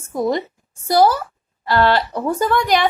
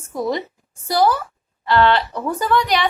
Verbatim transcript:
school. So uh, whosoever they are